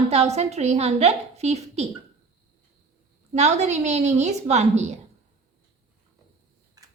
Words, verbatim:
one thousand three hundred fifty. Now the remaining is one here.